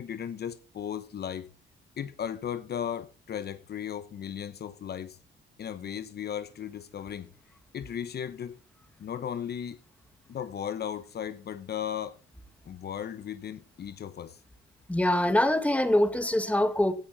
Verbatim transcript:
didn't just pause life, it altered the trajectory of millions of lives in a ways we are still discovering. It reshaped not only the world outside but the world within each of us. Yeah, another thing I noticed is how co-